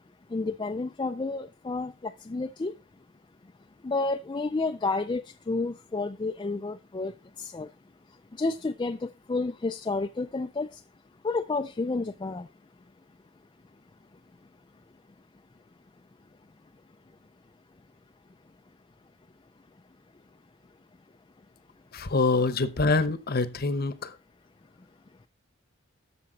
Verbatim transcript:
Independent travel for flexibility, but maybe a guided tour for the Angkor Wat itself, just to get the full historical context. What about you in Japan? For Japan, I think